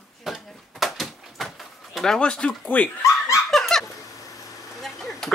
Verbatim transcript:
That was too quick.